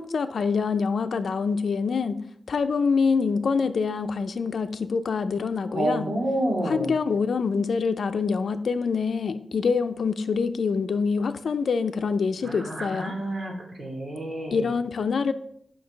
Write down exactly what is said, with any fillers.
자 관련 영화가 나온 뒤에는 탈북민 인권에 대한 관심과 기부가 늘어나고요. 어, 환경 오염 문제를 다룬 영화 때문에 일회용품 줄이기 운동이 확산된 그런 예시도 있어요. 아, 그래. 이런 변화를